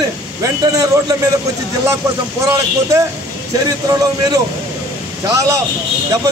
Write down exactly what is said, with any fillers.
వెంటనే రోడ్ల మీదకి వచ్చి జిల్లా కోసం పోరాడకపోతే చరిత్రలో మీరు చాలా దెబ్బ